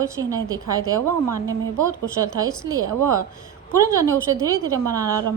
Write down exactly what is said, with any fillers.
कोई चीज़ नहीं दिखाई दिया। वह मानने में बहुत कुशल था, इसलिए वह पूरन ने उसे धीरे धीरे मनाना